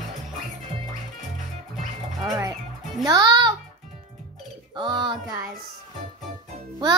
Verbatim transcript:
All right. No! Oh, guys. Well.